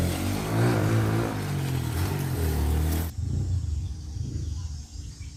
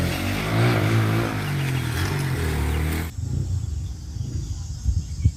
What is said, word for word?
(no speech)